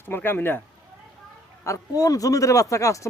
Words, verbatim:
তোমার কামি না। আর কোন জমিদারের বাচ্চা কাস্টমার